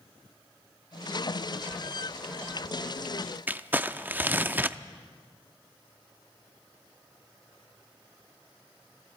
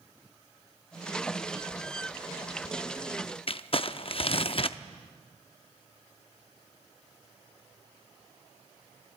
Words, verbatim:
(no speech)